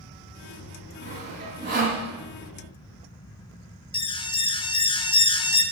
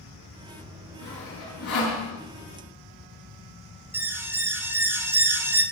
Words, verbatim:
(no speech)